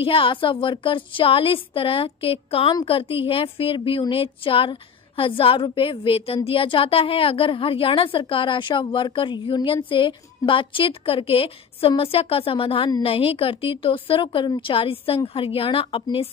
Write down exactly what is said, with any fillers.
यह आशा वर्कर चालीस तरह के काम करती है, फिर भी उन्हें चार हजार रुपए वेतन दिया जाता है। अगर हरियाणा सरकार आशा वर्कर यूनियन से बातचीत करके समस्या का समाधान नहीं करती तो सर्व कर्मचारी संघ हरियाणा अपने